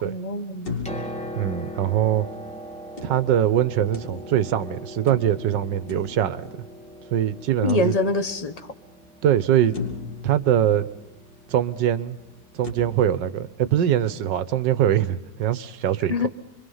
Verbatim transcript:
对，嗯，然后它的温泉是从最上面石段街的最上面流下来的，所以基本上沿着那个石头。对，所以它的中间中间会有那个，哎，不是沿着石头啊，中间会有一个很像小水沟，